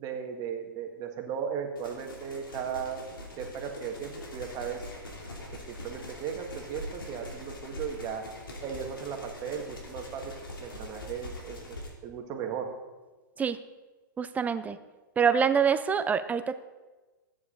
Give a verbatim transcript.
de, de, de, de hacerlo eventualmente cada cierta cantidad de tiempo. Tú ya sabes que simplemente llegas, te sientas y haces lo tuyo y ya ellos hacen la parte de él, mucho más fácil, el engranaje es, es, es, es mucho mejor. Sí, justamente. Pero hablando de eso, a- ahorita